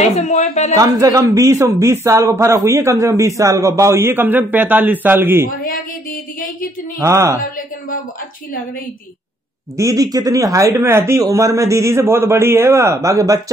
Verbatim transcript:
कम से कम बीस बीस साल को फर्क हुई है, कम से कम बीस साल को बाबू, ये कम से कम पैंतालीस साल की। और दीदी कितनी, हाँ लेकिन बाबू अच्छी लग रही थी। दीदी कितनी हाइट में है, उम्र में दीदी से बहुत बड़ी है वह, बाकी बच्चा